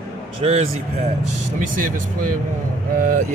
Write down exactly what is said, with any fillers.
Jersey patch. Let me see if it's player one. Uh, yeah.